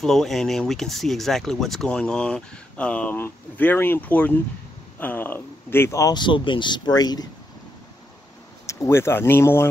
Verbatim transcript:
flow, and then we can see exactly what's going on. Um, very important. Uh, they've also been sprayed with uh, neem oil.